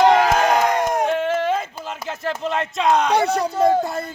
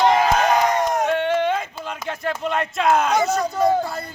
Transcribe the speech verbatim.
এই বলার গেছে বলাই চাই।